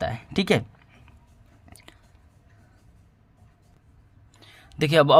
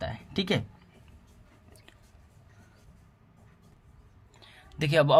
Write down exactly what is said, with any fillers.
सकता है। ठीक है, देखिए अब